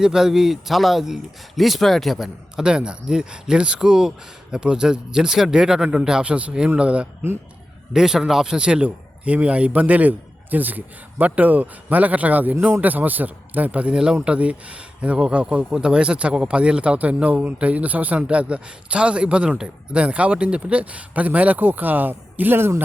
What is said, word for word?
చెప్పి అవి చాలా లీస్ట్ ప్రయారిటీ చెప్పాను అర్థమైందా. జెంట్స్కు ఇప్పుడు జెంట్స్కి డేట్ అటువంటి ఉంటాయి ఆప్షన్స్ ఏమి ఉండవు కదా, డేస్ అటువంటి ఆప్షన్సే లేవు, ఏమి ఇబ్బందే లేదు జెంట్స్కి. బట్ మహిళకి అట్లా కాదు, ఎన్నో ఉంటాయి సమస్యలు. దాని ప్రతి నెల ఉంటుంది, ఒక కొంత వయసు వచ్చాక ఒక పది ఏళ్ళ తర్వాత ఎన్నో ఉంటాయి, ఎన్నో సమస్యలు ఉంటాయి, చాలా ఇబ్బందులు ఉంటాయి. అదే కాబట్టి ఏం చెప్పంటే ప్రతి మహిళకు ఒక ఇల్లు అనేది ఉండాలి.